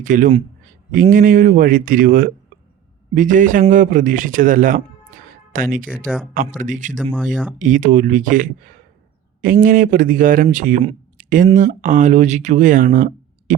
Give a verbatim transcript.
ഒരിക്കലും ഇങ്ങനെയൊരു വഴിത്തിരിവ് വിജയശങ്കർ പ്രതീക്ഷിച്ചതല്ല. തനിക്കേറ്റ അപ്രതീക്ഷിതമായ ഈ തോൽവിക്ക് എങ്ങനെ പ്രതികാരം ചെയ്യും എന്ന് ആലോചിക്കുകയാണ്